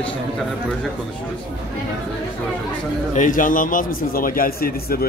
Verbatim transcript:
Şimdi bir tane proje konuşuyoruz. Proje olursa neler olur? Heyecanlanmaz mısınız ama gelseydi size böyle